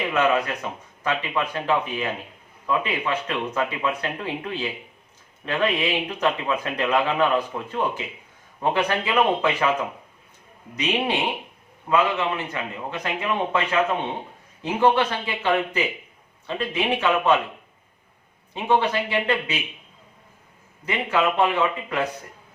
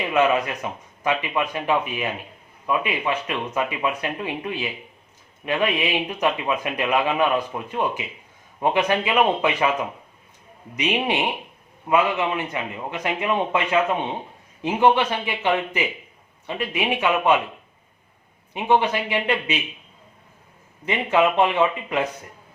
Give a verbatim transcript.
ఇలా రాసేస్తాం thirty percent of ఏ అని. కాబట్టి ఫస్ట్ థర్టీ పర్సెంట్ ఇంటూ ఏ లేదా ఏ ఇంటూ థర్టీ పర్సెంట్ ఎలాగన్నా రాసుకోవచ్చు. ఓకే, ఒక సంఖ్యలో ముప్పై శాతం. దీన్ని బాగా గమనించండి. ఒక సంఖ్యలో ముప్పై శాతము ఇంకొక సంఖ్య కలిపితే అంటే దీన్ని కలపాలి. ఇంకొక సంఖ్య అంటే బి, దీన్ని కలపాలి కాబట్టి ప్లస్.